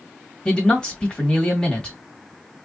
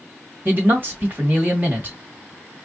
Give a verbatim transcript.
He did not speak for nearly a minute.